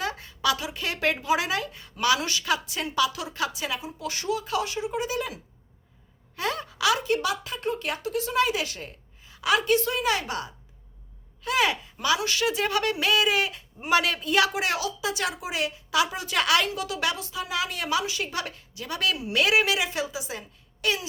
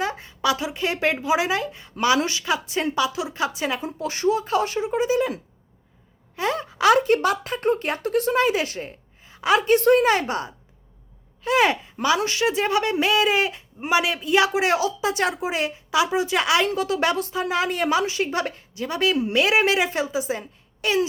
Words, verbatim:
পাথর খেয়ে পেট ভরে নাই, মানুষ খাচ্ছেন, পাথর খাচ্ছেন, এখন পশুও খাওয়া শুরু করে দিলেন। হ্যাঁ, আর কি বাদ থাকলো? কি আর তো কিছু নাই দেশে, আর কিছুই নাই বাদ। হ্যাঁ, মানুষে যেভাবে মেরে মানে ইয়া করে অত্যাচার করে তারপর হচ্ছে আইনগত ব্যবস্থা না নিয়ে মানসিকভাবে যেভাবে মেরে মেরে ফেলতেছেন,